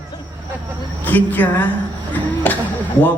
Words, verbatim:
Kinja.